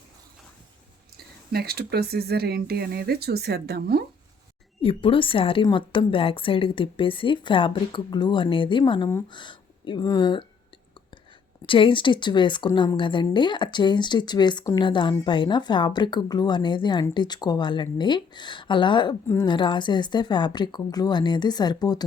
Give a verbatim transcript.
Next procedure ఏంటి అనేది చూసేద్దాము. ఇప్పుడు శారీ మొత్తం బ్యాక్ సైడ్కి తిప్పేసి ఫ్యాబ్రిక్ గ్లూ అనేది మనం చైన్ స్టిచ్ వేసుకున్నాం కదండి, ఆ చైన్ స్టిచ్ వేసుకున్న దానిపైన ఫ్యాబ్రిక్ గ్లూ అనేది అంటించుకోవాలండి. అలా రాసేస్తే ఫ్యాబ్రిక్ గ్లూ అనేది సరిపోతుంది.